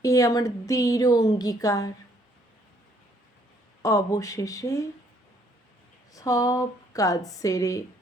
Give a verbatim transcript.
এ আমার দৃঢ় অঙ্গীকার, অবশেষে সব কাজ সেরে